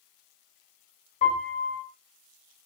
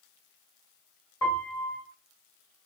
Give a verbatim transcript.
(no speech)